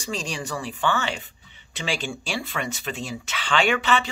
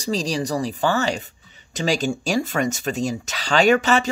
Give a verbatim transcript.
median's only five, to make an inference for the entire population.